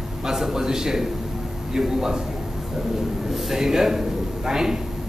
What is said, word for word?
masa position dia berubah sikit sehingga time